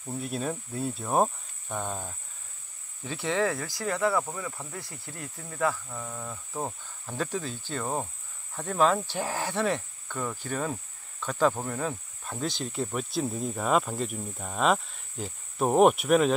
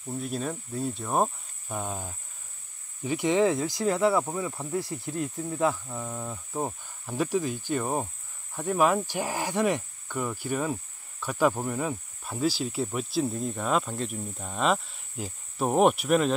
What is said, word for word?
움직이는 능이죠. 자, 이렇게 열심히 하다가 보면 반드시 길이 있습니다. 어, 또 안 될 때도 있지요. 하지만 최선의 그 길은 걷다 보면은 반드시 이렇게 멋진 능이가 반겨줍니다. 예, 또 주변을